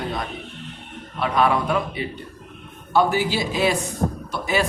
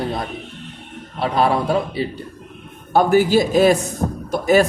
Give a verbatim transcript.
अठारह मतलब एट्टी। अब देखिए एस, तो एस